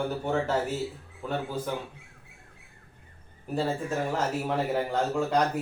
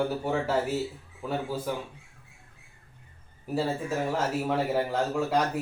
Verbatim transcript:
வந்து புரட்டாதி, புனர்பூசம் இந்த நட்சத்திரங்கள்லாம் அதிகமான கிரகங்கள். அதுபோல் கார்த்திகை